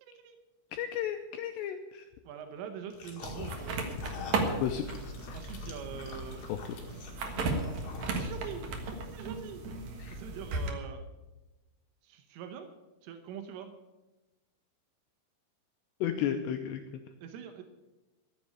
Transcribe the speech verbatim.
Voilà, ben là déjà tu peux venir. Bah, c'est... Ensuite il y a. Euh... Trop cool. C'est gentil. Ça veut dire. Euh... Tu, tu vas bien? tu... Comment tu vas? Ok, ok, ok. Essaye.